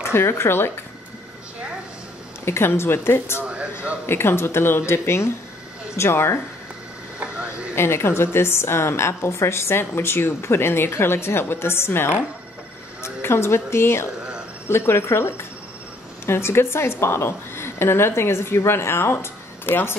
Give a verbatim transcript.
clear acrylic. It comes with it. It comes with a little dipping jar. And it comes with this um, apple fresh scent, which you put in the acrylic to help with the smell. It comes with the liquid acrylic. And it's a good size bottle. And another thing is if you run out, they also